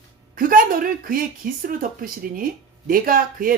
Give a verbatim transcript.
그가 너를 그의 깃으로 덮으시리니 내가 그의